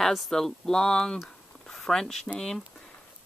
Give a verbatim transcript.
has the long French name.